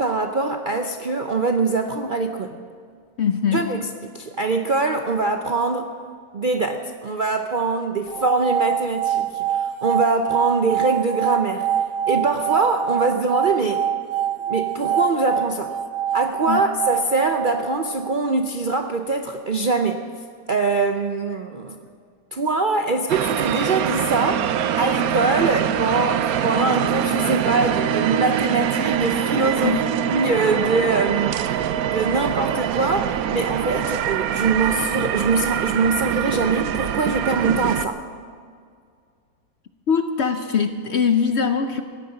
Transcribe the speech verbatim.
par rapport à ce qu'on va nous apprendre à l'école. Mm-hmm. Je m'explique. À l'école, on va apprendre des dates, on va apprendre des formules mathématiques, on va apprendre des règles de grammaire. Et parfois, on va se demander, mais, mais pourquoi on nous apprend ça? À quoi ça sert d'apprendre ce qu'on n'utilisera peut-être jamais? euh, Toi, est-ce que tu t'es déjà dit ça à l'école, pendant un cours, je ne sais pas, de, de mathématiques, de philosophie, euh, de, euh, de n'importe quoi, mais en fait, euh, je ne m'en je m'en servirai jamais. Pourquoi je perds mon temps à ça? Tout à fait. Évidemment que